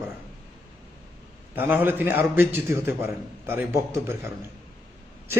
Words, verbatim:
করা, তা না হলে তিনি আরো বেজ্জিতি হতে পারেন তার এই বক্তব্যের কারণে।